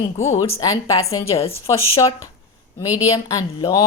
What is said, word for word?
goods and passengers for short, medium and long